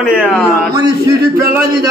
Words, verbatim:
Mani siri pelani